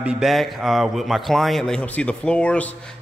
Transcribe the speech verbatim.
Be back uh, with my client, let him see the floors.